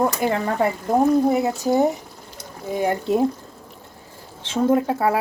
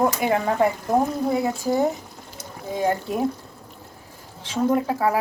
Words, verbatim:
এই রান্নাটা একদমই হয়ে গেছে, এই আর কি সুন্দর একটা কালার